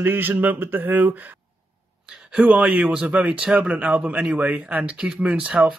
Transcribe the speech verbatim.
Disillusionment with The Who. Who Are You was a very turbulent album anyway, and Keith Moon's health